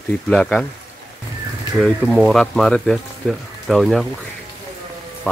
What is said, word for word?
di belakang. Ya itu morat marit ya, daunnya.